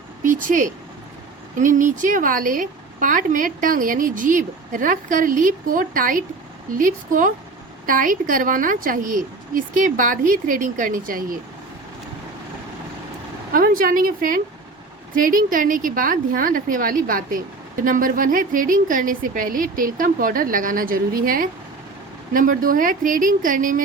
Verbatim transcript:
पीछे यानी नीचे वाले पार्ट में टंग यानी जीभ रख कर लिप को टाइट लिप्स को टाइट करवाना चाहिए, इसके बाद ही थ्रेडिंग करनी चाहिए। अब हम जानेंगे फ्रेंड थ्रेडिंग करने के बाद ध्यान रखने वाली बातें। तो नंबर वन है थ्रेडिंग करने से पहले टेल्कम पाउडर लगाना जरूरी है। नंबर दो है थ्रेडिंग करने में